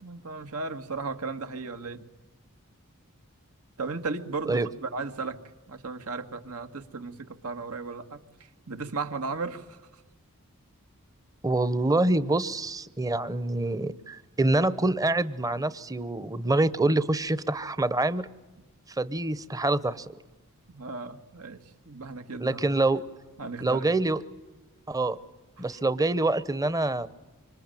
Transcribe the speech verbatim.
انت مش عارف الصراحه هو الكلام ده حقيقي ولا ايه. طب انت ليك برضه، طيب. طيب انا عايز اسالك عشان مش عارف احنا تيست الموسيقى بتاعنا قريب ولا لا. بتسمع احمد عامر؟ والله بص يعني، ان انا اكون قاعد مع نفسي و- ودماغي تقول لي خش افتح احمد عامر، فدي استحالة تحصل. اه ماشي، يبقى احنا كده لكن لو لو هنختلف. جاي لي اه بس لو جاي لي وقت ان انا